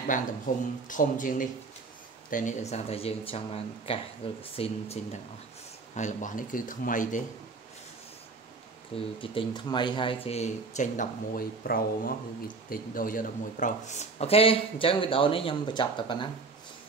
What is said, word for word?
bàn tầm hôm thông chương đi tại này sao tại dương trong bàn cả rồi xin xin đặng hay là bỏ này cứ thâm mây đấy cứ cái tình thâm mây hay cái tranh đọc mùi pro nó cái tình đồ cho đọc mùi pro ok chẳng video này nhằm phải chọc tập bản năng